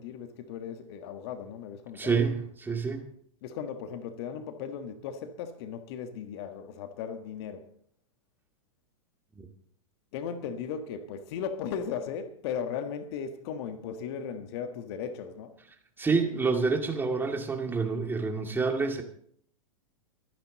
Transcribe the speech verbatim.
ves que tú eres eh, abogado, ¿no? Me habías comentado. Sí, sí, sí. Es cuando, por ejemplo, te dan un papel donde tú aceptas que no quieres o sea, aceptar dinero. Tengo entendido que pues sí lo puedes hacer, pero realmente es como imposible renunciar a tus derechos, ¿no? Sí, los derechos laborales son irrenunciables.